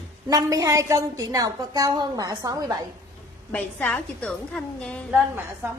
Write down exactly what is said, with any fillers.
năm mươi hai cân, chị nào có cao hơn mã sáu mươi bảy? bảy sáu chị Tưởng Thanh nha. Lên mã sáu mươi bảy.